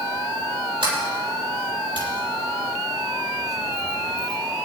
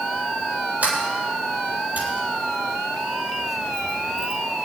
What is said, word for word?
(no speech)